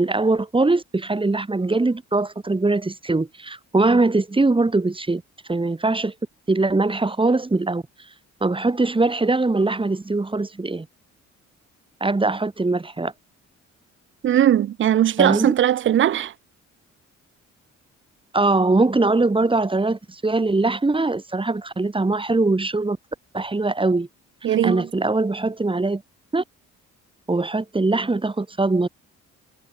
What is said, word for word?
الأول خالص بيخلّي اللحمة تجلِّد وتقعد فترة كبيرة تستوي، ومهما تستوي برضه بتشِد، فما ينفعش تحطّي ل ملح خالص من الأول، ما باحطّش ملح ده غير أمّا اللحمة تستوي خالص في الآخر، أبدأ أحط الملح بقى. إمم، يعني المشكلة أصلًا فاهماني؟ طلعت في الملح؟ آه، وممكن أقول لِك برضه على طريقة تسوية للحمة الصراحة بتخلّي طعمها حلو والشوربة بتبقى حلوة أوي. يا أنا ريت. في الأول باحط معلقة وباحط اللحمة تاخد صدمة.